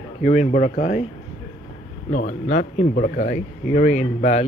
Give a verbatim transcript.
Here in Boracay, no, not in Boracay, here in Bali.